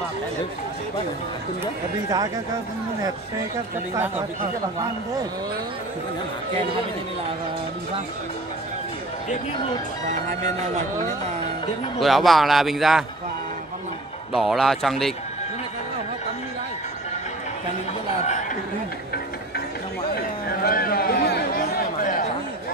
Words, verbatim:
Bị thả cái cái hẹp cái cái cái tài khoản tài khoản thế. Kèm hai bên này là Bình Giang. Và hai bên ngoài cùng nhất là đội áo vàng là Bình Giang. Đỏ là Tràng Định. Tràng Định là